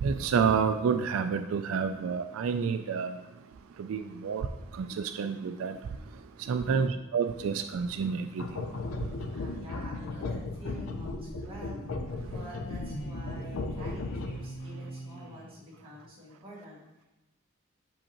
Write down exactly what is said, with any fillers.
It's a good habit to have. Uh, I need uh, to be more consistent with that. Sometimes work just consume everything. Yeah, I know that feeling all too well. But that's why planning trips, even small ones, become so important.